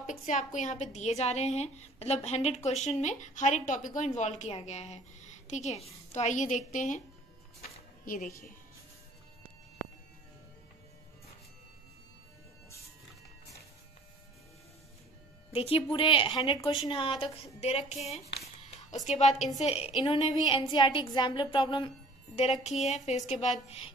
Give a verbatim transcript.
Topic से आपको यहाँ पे दिए जा रहे हैं, मतलब हंड्रेड क्वेश्चन में हर एक टॉपिक को इन्वॉल्व किया गया है। ठीक है, तो आइए देखते हैं। ये देखिए, देखिए पूरे हंड्रेड क्वेश्चन यहाँ तक दे रखे हैं। उसके बाद इनसे इन्होंने भी एनसीईआरटी एग्जाम्पलर प्रॉब्लम दे रखी है। फिर उसके बाद